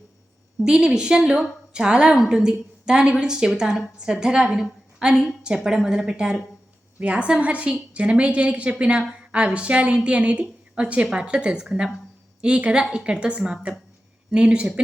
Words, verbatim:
దీని విషయంలో చాలా ఉంటుంది, దాని గురించి చెబుతాను, శ్రద్ధగా విను అని చెప్పడం మొదలుపెట్టారు. వ్యాస మహర్షి జనమేజయునికి చెప్పిన ఆ విషయాలేంటి అనేది వచ్చే పాటలో తెలుసుకుందాం. ఈ కథ ఇక్కడితో సమాప్తం. నేను చెప్పిన